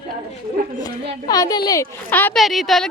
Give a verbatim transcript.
അതല്ലേ ആ പെരീത്തോലെ